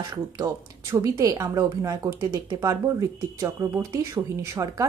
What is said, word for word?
দাশগুপ্ত। ছবিতে আমরা অভিনয় করতে দেখতে পারবো ঋত্বিক চক্রবর্তী, সোহিনী সরকার,